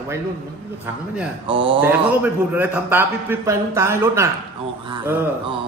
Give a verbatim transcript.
วัยรุ่นมันขังไหมเนี่ยแต่เขาก็ไม่พูดอะไรทำตาปิ๊บๆไปลุงตายรถน่ะเออ